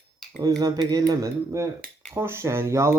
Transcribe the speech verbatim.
O yüzden pek ellemedim ve hoş yani, yağlı